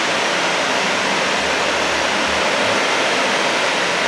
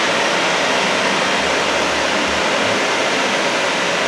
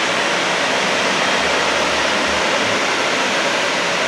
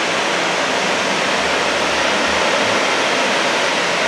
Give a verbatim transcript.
(no speech)